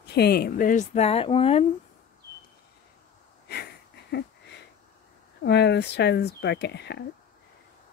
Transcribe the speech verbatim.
Okay, there's that one. Well, let's try this bucket hat.